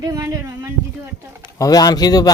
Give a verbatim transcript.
હવે આમ સીધું